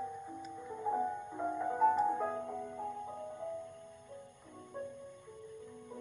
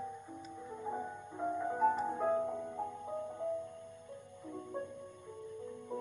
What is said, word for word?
(no speech)